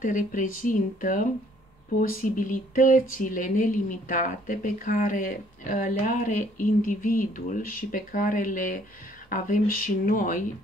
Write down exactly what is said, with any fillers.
reprezintă posibilitățile nelimitate pe care le are individul și pe care le avem și noi